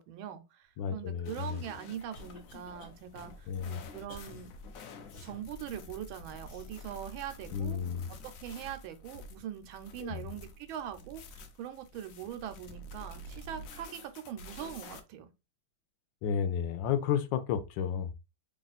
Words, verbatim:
거든요. 그런데 맞아요. 그런 게 아니다 보니까 제가 네. 그런 정보들을 모르잖아요. 어디서 해야 되고 음. 어떻게 해야 되고 무슨 장비나 이런 게 필요하고 그런 것들을 모르다 보니까 시작하기가 쪼끔 무서운 것 같아요. 네네. 아 그럴 수밖에 없죠.